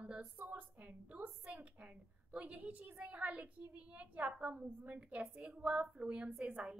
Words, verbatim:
The source and to sink and. तो यही चीजें यहाँ लिखी हुई हैं कि आपका मूवमेंट कैसे हुआ फ्लोएम से जाइलम